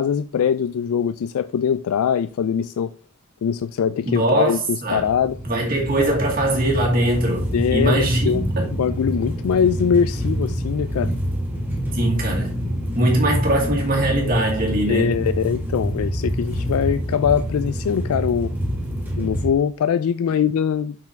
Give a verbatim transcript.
casas e prédios do jogo, assim, você vai poder entrar e fazer missão. Tem missão que você vai ter que entrar e tem Nossa, paradas. vai ter coisa pra fazer lá dentro. É, vai ser um Imagina. bagulho muito mais imersivo, assim, né, cara? Sim, cara. Muito mais próximo de uma realidade ali, né? É, então, é isso aí que a gente vai acabar presenciando, cara, o, o novo paradigma aí da,